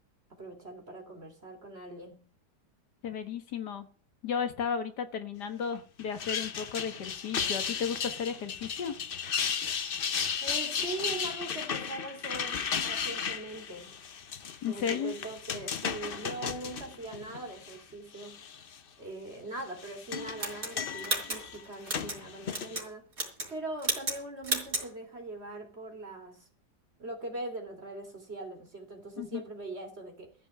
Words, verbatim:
aprovecharlo para conversar con alguien. Severísimo. Yo estaba ahorita terminando de hacer un poco de ejercicio. ¿A ti te gusta hacer ejercicio? Eh, sí, es algo que empezaba a hacer recientemente. ¿En serio? Entonces, yo nunca hacía nada de ejercicio. Eh, nada, pero sí nada, nada de actividad física, no hacía nada, no hacía nada. Pero también uno mucho se deja llevar por las... lo que ves de las redes sociales, ¿no es cierto? Entonces uh-huh. siempre veía esto de que